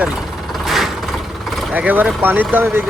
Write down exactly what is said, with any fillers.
একেবারে পানির দামে বিক্রি।